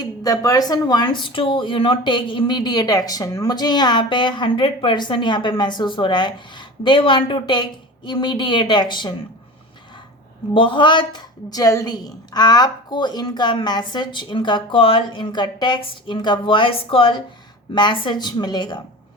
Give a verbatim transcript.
the person wants to you know take immediate action. मुझे यहाँ पे हंड्रेड परसेंट यहाँ पे महसूस हो रहा है they want to take immediate action. बहुत जल्दी आपको इनका मैसेज, इनका कॉल, इनका टेक्स्ट, इनका वॉइस कॉल मैसेज मिलेगा.